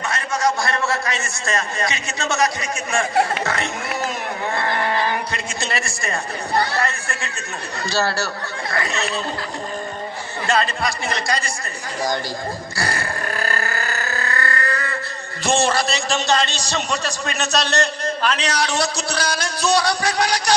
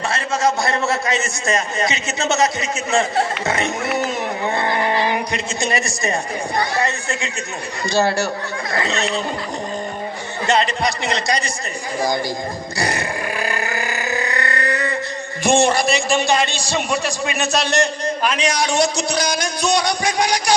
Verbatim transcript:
बाहेर बघा बाहेर बघा काय दिसतंय खिडकीतनं बघा खिडकीतनं खिडकीतनं नाही दिसतंय काय दिसतंय खिडकीतनं झाड गाडी फास्ट निघाली काय दिसतंय गाडी जोरात एकदम गाडी शंभरच्या स्पीडनं चाललंय आणि आडवं कुत्रा आलं जोरात ब्रेक मारला